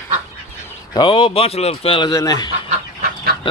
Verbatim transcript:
A whole bunch of little fellas in there.